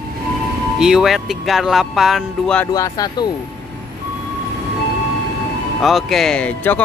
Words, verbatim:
I W tiga delapan dua dua satu. Oke, Joko